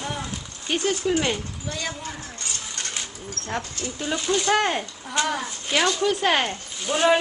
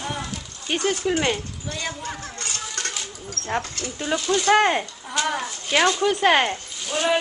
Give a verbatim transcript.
किस स्कूल में? अच्छा, तू लोग खुश है? हाँ। क्यों खुश है?